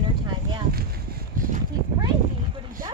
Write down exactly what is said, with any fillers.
Winter time, yeah. He's crazy, but he does.